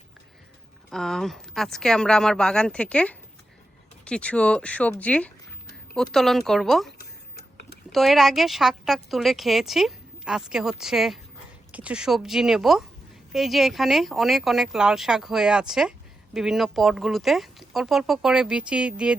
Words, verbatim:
আজকে আমরা আমার বাগান থেকে কিছু সবজি উত্তোলন করব। তো এর আগে শাক টাক তুলে খেয়েছি, আজকে হচ্ছে কিছু সবজি নেব। এই যে এখানে অনেক অনেক লাল শাক হয়ে আছে বিভিন্ন পটগুলোতে, অল্প অল্প করে বিচি দিয়ে